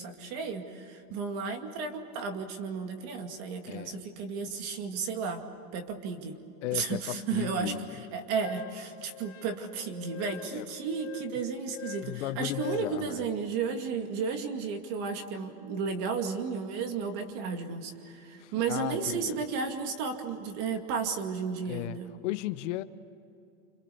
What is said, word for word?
saco cheio, vão lá e entregam um tablet na mão da criança. Aí a criança é. fica ali assistindo, sei lá, Peppa Pig. É, Peppa Pig. Eu acho que... É, é tipo, Peppa Pig. Véi, que, que, que desenho esquisito. Acho que o único desenho de hoje, de hoje em dia que eu acho que é legalzinho mesmo é o Backyardigans. Mas ah, eu nem sei se Backyardigans toca, é, passa hoje em dia. É, hoje em dia...